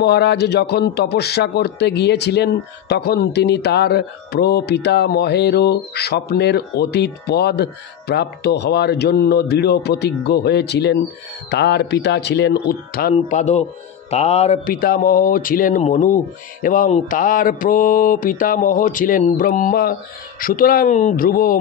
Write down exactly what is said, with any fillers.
মহারাজ যখন তপস্যা করতে গিয়েছিলেন তখন তিনি তার প্রপিতামহেরও স্বপ্নের অতীত পদ প্রাপ্ত হওয়ার জন্য দৃঢ় প্রতিজ্ঞ হয়েছিলেন। তার পিতা ছিলেন উত্থানপাদ, তার পিতামহ ছিলেন মনু এবং তার প্রপিতামহ ছিলেন ব্রহ্মা। সুতরাং ধ্রুব